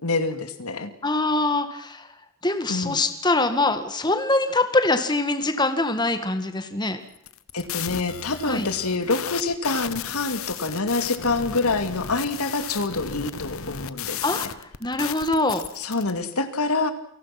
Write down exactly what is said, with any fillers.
寝るんですね。ああ、でもそうん。したら、まあ、そんなにたっぷりな睡眠時間でもない感じですね。えっとね、多分はい。私ろくじかんはんとかななじかんぐらいの間がちょうどいいと思うんですあ、ね。なるほど。そうなんです。だから